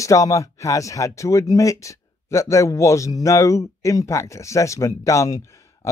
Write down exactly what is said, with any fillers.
Starmer has had to admit that there was no impact assessment done